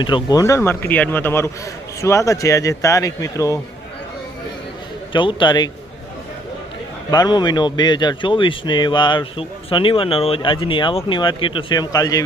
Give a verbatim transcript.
મિત્રો ગોંડલ માર્કેટ યાર્ડમાં તમારું સ્વાગત છે। આજે તારીખ મિત્રો ચૌદ તારીખ બારમો મહિનો બે હજાર ચોવીસ ને વાર શનિવારના રોજ આજની આવકની વાત કરીએ તો સેમ કાલ જેવી